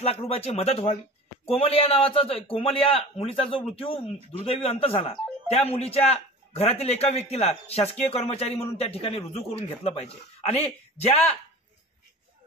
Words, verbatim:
लाख रुपयाची मदत व्हावी। कोमल या नावाचा कोमल या मुलीचा जो मृत्यू दुर्दैवी अंत झाला त्या मुलीच्या घरातील एका व्यक्तीला शासकीय कर्मचारी म्हणून त्या ठिकाणी रुजू करून घेतलं पाहिजे। आणि ज्या